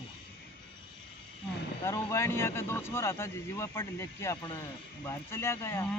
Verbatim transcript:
करो बहनिया का दो छोरा था जीवा पढ़ लिख के अपना बाहर चलिया गया।